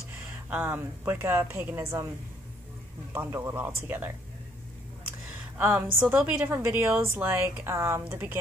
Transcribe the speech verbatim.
um, Wicca, paganism, bundle it all together. Um, so there'll be different videos like um, the beginning.